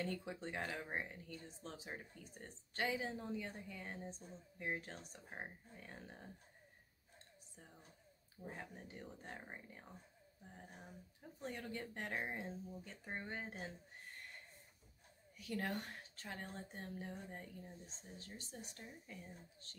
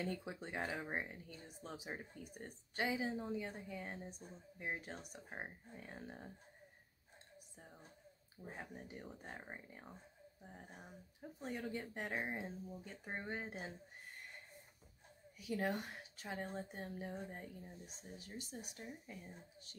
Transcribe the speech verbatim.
And he quickly got over it, and he just loves her to pieces. Jaden, on the other hand, is very jealous of her, and uh, so we're having to deal with that right now. But um, hopefully it'll get better, and we'll get through it, and, you know, try to let them know that, you know, this is your sister, and she